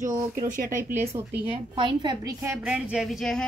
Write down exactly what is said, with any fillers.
जो crochet type less होती है। फाइन फैब्रिक है, ब्रांड जय विजय है।